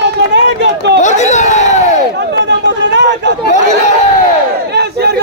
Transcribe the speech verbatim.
నాయకత్వం